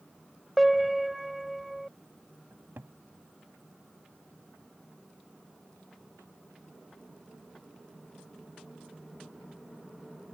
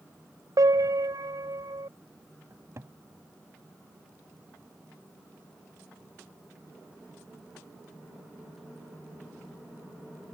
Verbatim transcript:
(no speech)